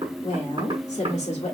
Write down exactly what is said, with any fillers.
"Well," said Missus Whitmore.